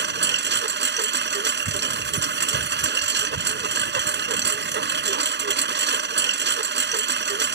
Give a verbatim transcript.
(no speech)